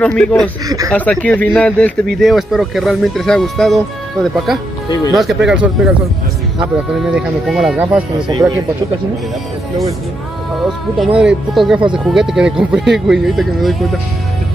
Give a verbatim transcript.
Bueno, amigos, hasta aquí el final de este video. Espero que realmente les haya gustado. ¿Dónde, para acá? Sí, güey. No, es que pega el sol, pega el sol. Así. Ah, pero también me deja, me pongo las gafas que me sí, compré aquí en Pachuca, ¿sí, no? Luego el... Puta madre, putas gafas de juguete que me compré, güey, ahorita que me doy cuenta.